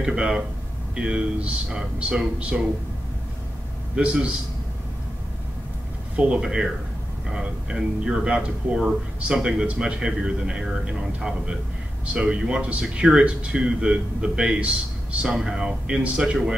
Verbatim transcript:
About is um, so so this is full of air, uh, and you're about to pour something that's much heavier than air in on top of it. So you want to secure it to the the base somehow in such a way